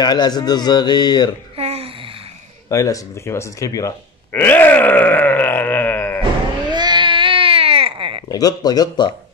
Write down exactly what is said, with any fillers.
على الأسد الصغير. هاي الأسد كيف أسد كبيرة. قطة قطة.